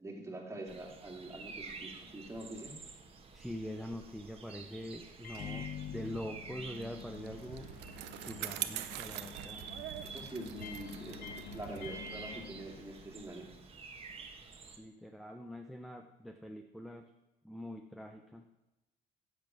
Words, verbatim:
de quitó la cabeza al, al motociclista. ¿Sí viste la noticia? Sí, esa noticia parece, no, de locos, o sea, parece algo surrealista, la verdad. Eso sí es muy, es la realidad de la gente en este escenario. Literal, una escena de película muy trágica.